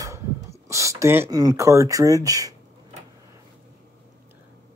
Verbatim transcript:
Stanton cartridge.